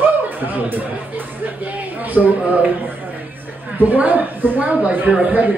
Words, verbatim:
It's really different. So uh, the wild, the wildlife here, I've had